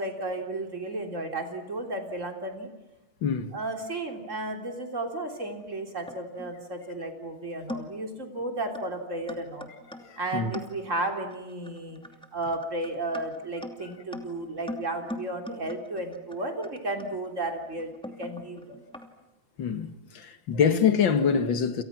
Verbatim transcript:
Like I will really enjoy it. As you told that Velankani, Hmm. uh, same. Uh, this is also a same place, such a uh, such a like Obri and all. We used to go there for a prayer and all. And if we have any uh, pray uh, like thing to do, like we have we want help to any poor, then we can go there. We we can give them. Hmm. Definitely, I'm going to visit this